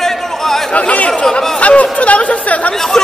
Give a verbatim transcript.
형님 삼십 초 남으셨어요. 삼십 초.